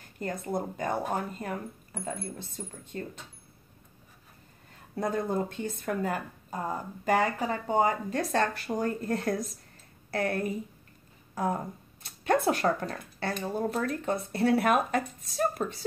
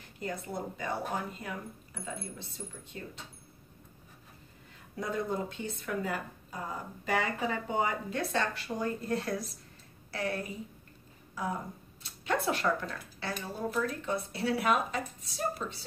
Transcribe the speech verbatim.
He has a little bell on him. I thought he was super cute. Another little piece from that uh, bag that I bought. This actually is a um, pencil sharpener, and the little birdie goes in and out. It's super, super